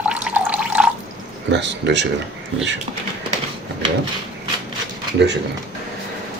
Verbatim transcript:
ব্যাস দুশো গ্রাম দুশো গ্রাম দুশো গ্রাম